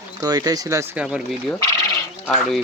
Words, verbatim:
তো এটাই ছিল আজকে আমার ভিডিও আর